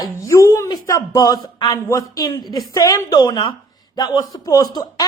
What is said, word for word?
You, Mister Buzz, and was in the same donor that was supposed to